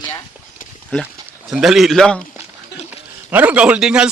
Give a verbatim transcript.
Hala, sandali lang. Anong ka-holding hands